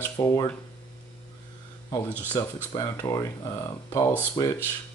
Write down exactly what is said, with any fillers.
forward. All these are self-explanatory. Uh, pause switch.